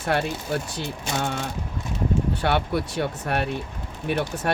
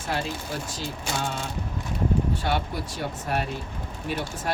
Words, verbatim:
ఒకసారి వచ్చి షాప్కి వచ్చి ఒకసారి మీరు ఒకసారి